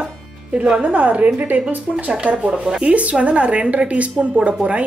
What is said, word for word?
இதுல வந்து நான் ரெண்டு டேபிள் ஸ்பூன் சக்கரை போட போறேன். ஈஸ்ட் வந்து நான் ரெண்டரை டீஸ்பூன் போட போறேன்.